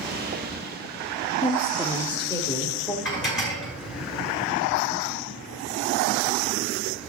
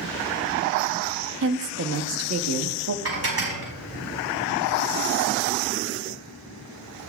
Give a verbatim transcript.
Hence the next figure.